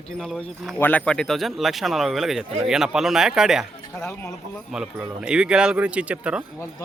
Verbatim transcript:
One lock forty thousand లక్ష నలభై వేలకు చెప్తున్నారు. ఏమన్నా పళ్ళు ఉన్నాయా కాడా? మలుపులలో ఉన్నాయి. ఇవి గెలాల గురించి చెప్తారు.